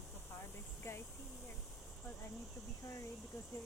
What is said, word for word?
to harvest, guys. Here, well, I need to be hurry because there